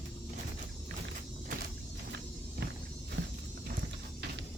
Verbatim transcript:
(no speech)